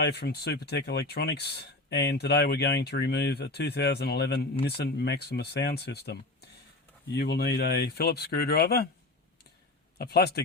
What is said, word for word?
From Supertech Electronics, and today we're going to remove a two thousand eleven Nissan Maxima sound system. You will need a Phillips screwdriver, a plastic